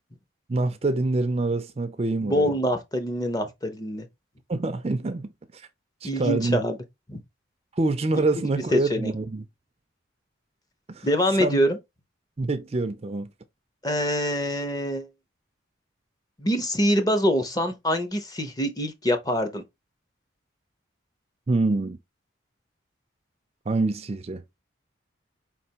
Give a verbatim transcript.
Naftalinlerin arasına koyayım Bol oraya. naftalinli naftalinli. Aynen. İlginç Çıkardım. abi. Hurcun İlginç arasına bir koyarım seçenek. abi. Devam Sen ediyorum. bekliyorum, tamam. Ee, bir sihirbaz olsan hangi sihri ilk yapardın? Hmm. Hangi sihri?